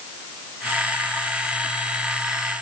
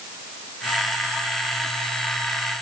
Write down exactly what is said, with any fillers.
(no speech)